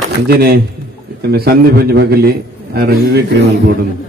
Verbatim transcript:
ಅಂಚನೆ ಸಣ್ಣ ಪಂಚ ಬಗ್ಗಲಿ ಆರು ವಿವೇಕ ಅನ್ಬೋಡು.